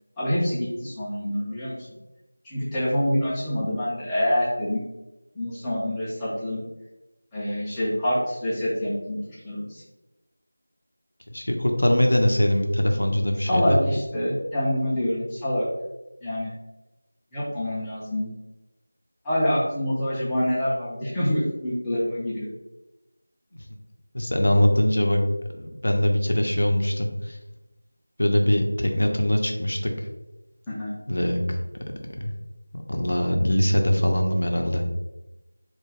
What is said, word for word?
Abi hepsi gitti sonra İGNOR'un biliyor musun? Çünkü telefon bugün açılmadı. Ben de eee dedim. Umursamadım, restartladım. Ee, şey hard reset yaptım tuşlarımızı. Keşke kurtarmayı deneseydin bir telefoncuda bir Salak şeyleri. işte. Kendime diyorum salak. Yani yapmamam lazım. Hala aklım orada acaba neler var diye uykularıma giriyor. Sen anlatınca bak, ben de bir kere şey olmuştu. Böyle bir tekne turuna çıkmıştık. Hı hı. Ve e, Allah lisede falandım herhalde.